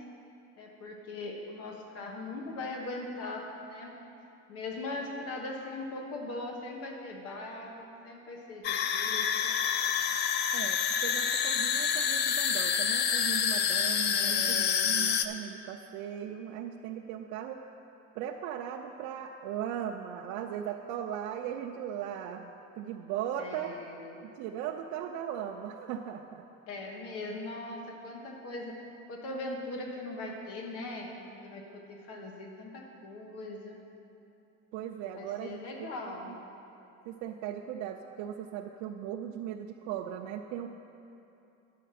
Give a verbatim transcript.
É porque o nosso carro nunca vai aguentar, né? Mesmo a estrada sendo um pouco boa, sempre vai ter barro, sempre vai ser difícil. É, porque nosso carrinho é um carrinho de dondoca, né? Carrinho de madame, carrinho de menina, carrinho de passeio. A gente tem que ter um carro preparado para lama, às vezes atolar e a gente lá, de bota, É, tirando o carro da lama. é mesmo, nossa, quanta coisa, quanta aventura que não vai ter, né? Não vai poder fazer tanta coisa. Pois é, Vai agora a ser gente tem que legal. se cercar de cuidados, porque você sabe que eu morro de medo de cobra, né? Tenho